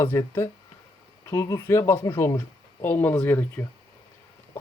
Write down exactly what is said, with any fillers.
vaziyette tuzlu suya basmış olmuş olmanız gerekiyor.